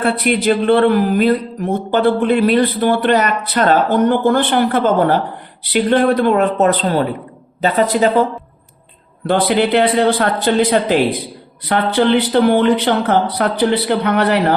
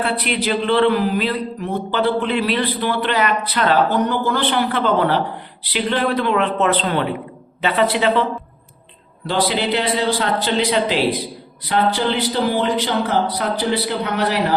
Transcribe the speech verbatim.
দেখাচ্ছি যেগুলোর উৎপাদকগুলির মিল শুধুমাত্র এক ছাড়া অন্য কোনো সংখ্যা পাবো না, সেগুলো হবে তোমার পরস্পর মৌলিক। দেখাচ্ছি দেখো, দশের এতে আসে দেখো সাতচল্লিশ আর তেইশ। সাতচল্লিশ তো মৌলিক সংখ্যা, সাতচল্লিশকে ভাঙা যায় না।